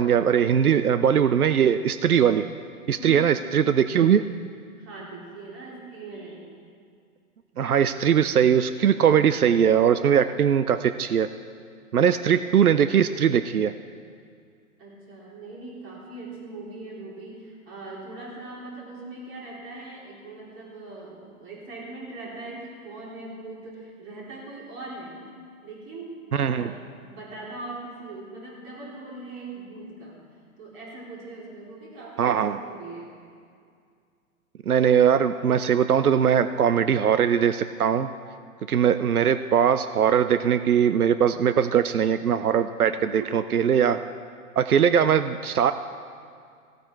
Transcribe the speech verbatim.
या अरे हिंदी बॉलीवुड में ये स्त्री वाली स्त्री है ना, स्त्री तो देखी होगी। हाँ स्त्री भी सही है, उसकी भी कॉमेडी सही है और उसमें भी एक्टिंग काफी अच्छी है। मैंने स्त्री टू नहीं देखी, स्त्री देखी है। अच्छा, नहीं नहीं, काफी अच्छी मूवी है वो भी। आ, थोड़ा सा मतलब उसमें क्या रहता है, एक मतलब एक्साइटमेंट रहता है कि कौन है भूत, रहता कोई और है लेकिन हम्म हम्म। आ, बताता और किसी मतलब डबल रोल है एक भूत का। तो ऐसा कुछ है उसमें, वो भी काफी हाँ अच्छी हाँ। मूवी है। नहीं नहीं यार, मैं सही बताऊं तो, तो मैं कॉमेडी हॉरर ही देख सकता हूँ, क्योंकि मैं मेरे पास हॉरर देखने की मेरे पास मेरे पास गट्स नहीं है कि मैं हॉरर बैठ के देख लूं अकेले, या अकेले क्या, मैं साथ